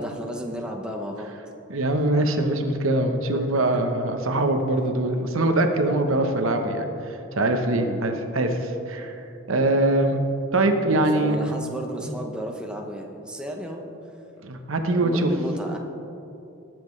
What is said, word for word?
ده احنا لازم نلعب بقى مع بعض. يا عم ماشي، مفيش مشكلة، ونشوف بقى صحابك برضه دول، بس أنا متأكد إن هما بيعرفوا يلعبوا يعني. مش عارف ليه، حاسس حاسس أم... طيب يعني. انا حاسس برضه ان اصحابك بيعرفوا يلعبوا يعني، بس يعني اهو. هتيجي المهم وتشوف. المتعة.